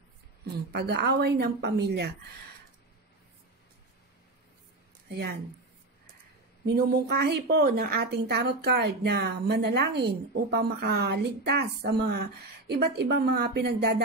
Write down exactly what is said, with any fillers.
Pag-aaway ng pamilya. Ayan. Minumungkahi po ng ating tarot card na manalangin upang makaligtas sa mga iba't ibang mga pinagdadaanan